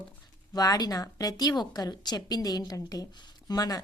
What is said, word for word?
వాడిన ప్రతి ఒక్కరు చెప్పింది ఏంటంటే మన